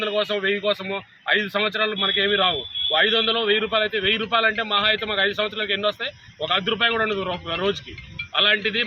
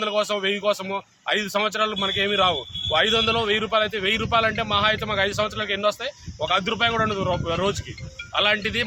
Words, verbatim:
వందల కోసం వెయ్యి కోసమో ఐదు సంవత్సరాలు మనకి ఏమి రావు. ఐదు వందలు వెయ్యి రూపాయలు అయితే వెయ్యి రూపాయలు అంటే మహా అయితే మాకు ఐదు సంవత్సరాలకు ఎన్ని వస్తాయి? ఒక ఐదు రూపాయలు కూడా ఉండదు రోజుకి. అలాంటిది